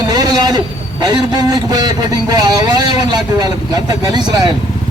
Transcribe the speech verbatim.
లేరు కాదు, పైరు భూమికి పోయేటువంటి ఇంకో అవయవం లాంటి వాళ్ళకి అంత గలీజ్ రాయాలి.